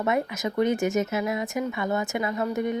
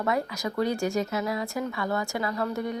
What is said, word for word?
সবাই আশা করি যে যেখানে আছেন ভালো আছেন আলহামদুলিল্লাহ।